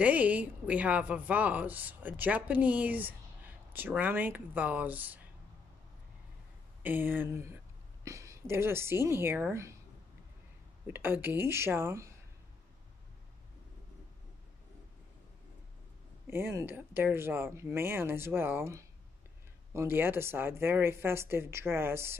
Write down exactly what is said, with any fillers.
Today we have a vase, a Japanese ceramic vase, and there's a scene here with a geisha, and there's a man as well on the other side, very festive dress.